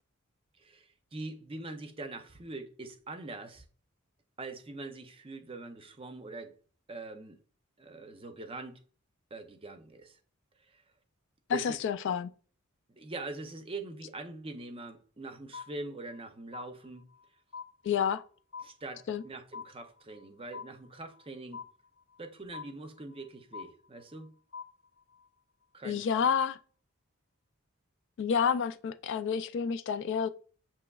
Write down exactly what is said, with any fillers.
Die wie man sich danach fühlt, ist anders, als wie man sich fühlt, wenn man geschwommen oder, ähm, äh, so gerannt, äh, gegangen ist. Was Es hast ist du erfahren? ja, also, es ist irgendwie angenehmer nach dem Schwimmen oder nach dem Laufen Ja, statt stimmt. nach dem Krafttraining, weil nach dem Krafttraining, da tun einem die Muskeln wirklich weh, weißt du? Keine Frage. Ja. Ja, manchmal also, ich fühle mich dann eher